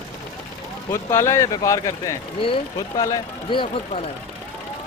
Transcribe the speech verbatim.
खुद पाला है या व्यापार करते हैं? जी खुद पाला है। जी खुद पाला है।